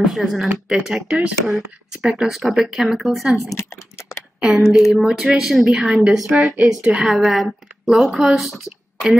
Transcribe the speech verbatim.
resonance detectors for spectroscopic chemical sensing. And the motivation behind this work is to have a low-cost and